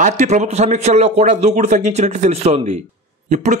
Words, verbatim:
Party ప్రభుత్వ సమీక్షల్లో కూడా దూకుడు తగ్గించినట్లు తెలుస్తోంది. ఇప్పుడు